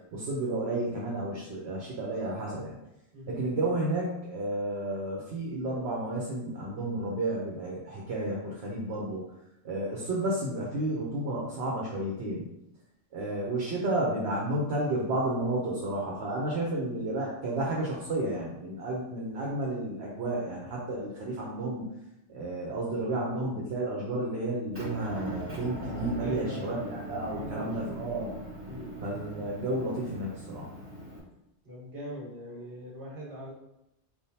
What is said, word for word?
والصيف بيبقى قليل كمان، او الش- الشتاء قليل على حسب يعني. لكن الجو هناك آه، في الاربع مواسم عندهم. الربيع بيبقى حكايه، والخريف برضه. آه، الصيف بس بيبقى فيه رطوبه صعبه شويتين. آه، والشتاء بيبقى عندهم تلج في بعض المناطق صراحه. فانا شايف ان اليابان كان ده حاجه شخصيه يعني، من أج- من اجمل الاجواء يعني. حتى الخريف عندهم، آه، قصدي الربيع عندهم، بتلاقي الاشجار اللي هي اللي لونها بينك دي ماليه الشوارع بقى والكلام ده. اه فالجو لطيف هناك الصراحه. طب جامد يعني الواحد على